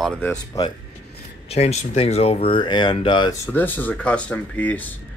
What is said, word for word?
a lot of this, but changed some things over. And uh, so this is a custom piece